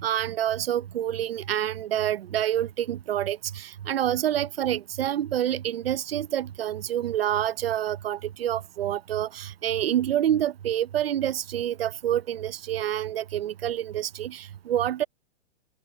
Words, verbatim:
and also cooling and uh, diluting products. And also, like for example, industries that consume large uh, quantity of water, eh, including the paper industry, the food industry, and the chemical industry. Water